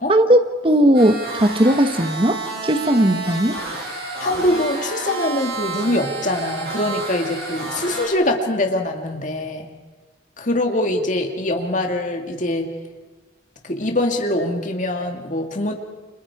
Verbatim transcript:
한국도 다 들어갈 수 있나? 출산했다면? 한국은 출산하면 그 룸이 없잖아. 그러니까 이제 그 수술실 같은 데서 낳는데, 그러고 이제 이 엄마를 이제 그 입원실로 옮기면 뭐 부모